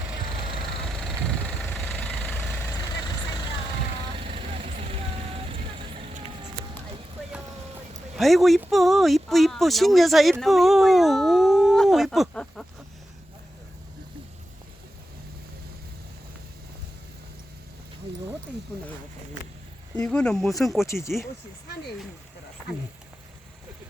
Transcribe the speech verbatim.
아이고 이뻐 이뻐 이뻐. 아, 신여사 이뻐. 오 이뻐. 이것도 이쁘네. 이거는 무슨 꽃이지? 꽃이 산에 있더라. 산에. 응.